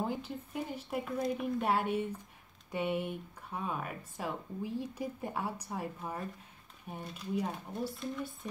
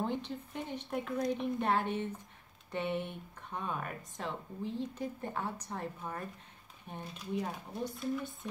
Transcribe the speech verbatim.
going to finish decorating, that is the card. So we did the outside part, and we are also missing